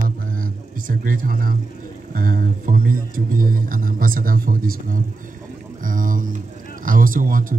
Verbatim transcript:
Uh, it's a great honor uh, for me to be an ambassador for this club. Um, I also want to